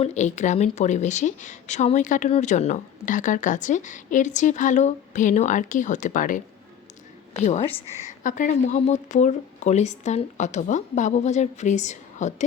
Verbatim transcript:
এই গ্রামীণ পরিবেশে সময় কাটানোর জন্য ঢাকার কাছে এর চেয়ে ভালো ভেন্যু আর কি হতে পারে। ভিউয়ার্স, আপনারা মোহাম্মদপুর, গুলিস্তান অথবা বাবুবাজার ব্রিজ হতে